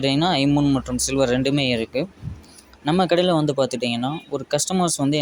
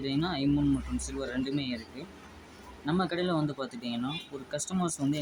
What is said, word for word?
பார்த்தீங்கன்னா ஐம்பொன் மற்றும் சில்வர் ரெண்டுமே இருக்குது. நம்ம கடையில் வந்து பார்த்துட்டிங்கன்னா ஒரு கஸ்டமர்ஸ் வந்து